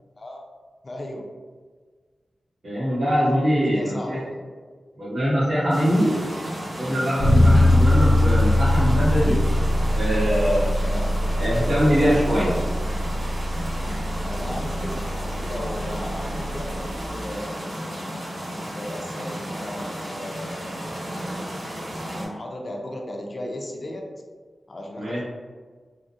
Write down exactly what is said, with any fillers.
ايوه. Venga, الدنيا Luigi, صعبه. إيه، والله نصيحة مني. كل رقم واحد كمان في مساحة من بدري. آه، اهتم بيها شوية. انا عامل كده قبل كده وعملت كده في فتره السايت المحاضره بتاعت بكره بتاعت الجي اي اس ديت عشان تمام. اخدها.